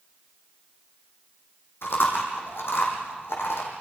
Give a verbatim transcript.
(no speech)